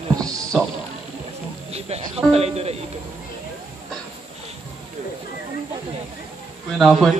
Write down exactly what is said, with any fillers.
So. Goedenavond.